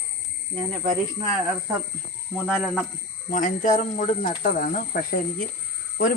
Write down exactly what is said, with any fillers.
ഞാൻ പരീക്ഷണാർത്ഥം മൂന്നാലെണ്ണം അഞ്ചാറും കൂടി നട്ടതാണ്. പക്ഷേ എനിക്ക് ഒരു